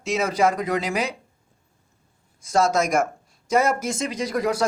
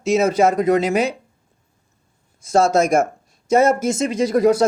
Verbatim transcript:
तीन और चार को जोड़ने में सात आएगा। चाहे आप किसी भी चीज़ को जोड़ सकते